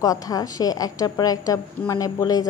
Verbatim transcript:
কথা সে একটার পর একটা মানে বলে